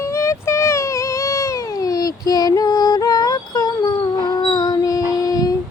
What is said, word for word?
কেন রাখো মনে